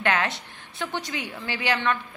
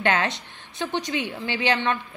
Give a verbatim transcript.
dash. So कुछ भी, maybe I'm not